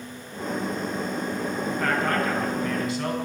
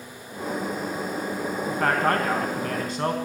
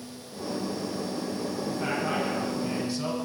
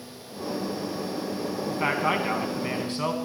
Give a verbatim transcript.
In fact, I got off the man himself.